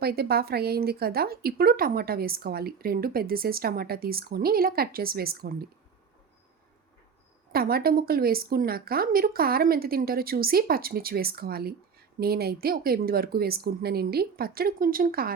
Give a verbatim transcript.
పప్పయితే బా ఫ్రై అయింది కదా! ఇప్పుడు టమాటా వేసుకోవాలి. రెండు పెద్ద సైజ్ టమాటా తీసుకొని ఇలా కట్ చేసి వేసుకోండి. టమాటా ముక్కలు వేసుకున్నాక మీరు కారం ఎంత తింటారో చూసి పచ్చిమిర్చి వేసుకోవాలి. నేనైతే ఒక ఎనిమిది వరకు వేసుకుంటున్నానండి. పచ్చడి కొంచెం కారం